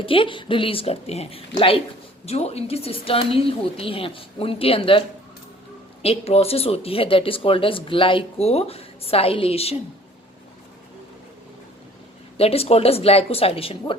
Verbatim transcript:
के रिलीज करते हैं। लाइक जो इनकी सिस्टर्नी होती हैं उनके अंदर एक प्रोसेस होती है that is called as glycosylation, that is called as glycosylation.